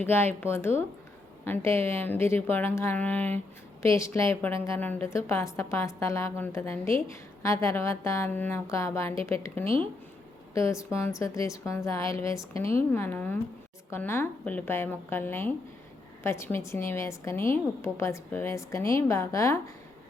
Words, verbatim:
విరిగా అయిపోదు, అంటే విరిగిపోవడం కానీ పేస్ట్లో అయిపోవడం కానీ ఉండదు, పాస్తా పాస్తా లాగా ఉంటుందండి. ఆ తర్వాత ఒక బాండి పెట్టుకుని two spoons three spoons oil వేసుకుని మనం వేసుకున్న ఉల్లిపాయ ముక్కల్ని పచ్చిమిర్చిని వేసుకొని ఉప్పు పసుపు వేసుకొని బాగా